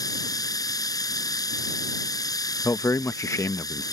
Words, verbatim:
Felt very much ashamed of him.